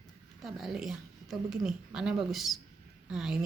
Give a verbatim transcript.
Kita balik ya, atau begini, mana yang bagus? Nah ini